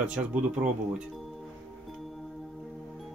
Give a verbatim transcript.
Сейчас буду пробовать.